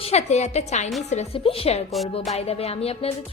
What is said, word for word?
সাথে একটা Chinese recipe share করব। বাই দ্য ওয়ে, আমি আপনাদের